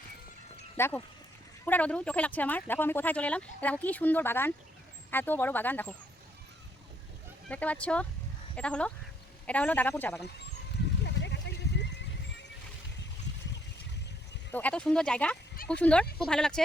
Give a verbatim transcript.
দেখো পুরো রোদ্রু চোখে লাগছে আমার। দেখো আমি কোথায় চলে এলাম, দেখো কি সুন্দর বাগান, এত বড় বাগান। দেখো দেখতে পাচ্ছ, এটা হলো এটা হলো দাগাপুর চা বাগান। তো এত সুন্দর জায়গা, খুব সুন্দর, খুব ভালো লাগছে।